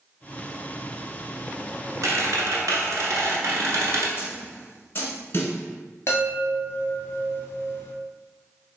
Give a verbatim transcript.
(no speech)